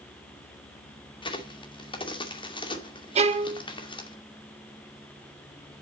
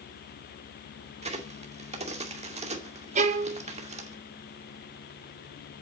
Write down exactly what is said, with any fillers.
(no speech)